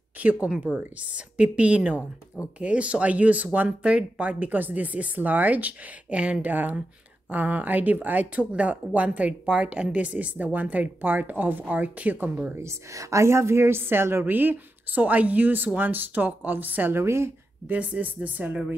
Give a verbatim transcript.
cucumbers, pepino. Okay, so I use one third part because this is large, and um, uh, I div I took the one third part, and this is the one third part of our cucumbers. I have here celery, so I use one stalk of celery. This is the celery.